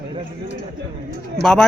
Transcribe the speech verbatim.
বাবা